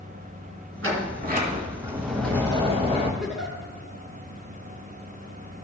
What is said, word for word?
(no speech)